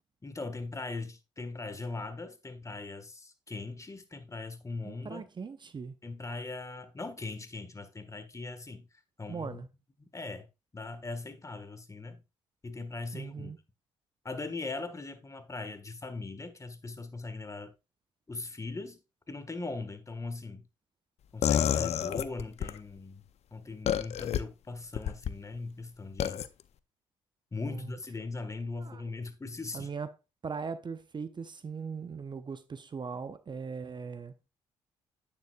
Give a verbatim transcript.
Então, tem praias, tem praias geladas, tem praias quentes, tem praias com Praia onda, quente? tem praia, não quente, quente, mas tem praia que é assim, então, Morna. é, dá, é aceitável, assim, né? E tem praia sem onda. Uhum. A Daniela, por exemplo, é uma praia de família, que as pessoas conseguem levar os filhos, porque não tem onda, então, assim, consegue ficar de boa, não tem, não tem muita preocupação, assim, né, em questão de muitos Hum. acidentes, além do afogamento por si A só. minha praia perfeita, assim, no meu gosto pessoal, é